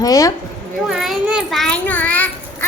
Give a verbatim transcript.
હે તું આને ભાઈનો આ